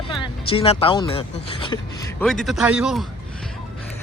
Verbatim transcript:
Chinatown. Uy, dito tayo.